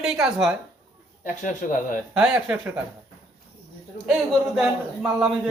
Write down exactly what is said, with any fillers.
কাজ হয় একশো একশো কাজ হয় হ্যাঁ একশো একশো কাজ হয় এই গরু দেন মানলাম